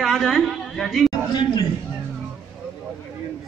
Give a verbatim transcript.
आ जाए जजिंग